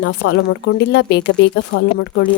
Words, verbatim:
ನಾವು ಫಾಲೋ ಮಾಡ್ಕೊಂಡಿಲ್ಲ ಬೇಗ ಬೇಗ ಫಾಲೋ ಮಾಡ್ಕೊಳ್ಳಿ.